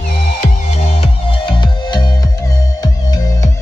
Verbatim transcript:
(no speech)